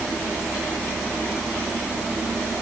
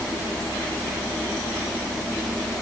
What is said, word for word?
(no speech)